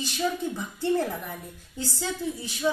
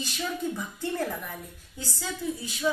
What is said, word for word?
ईश्वर की भक्ति में लगा ले, इससे तू ईश्वर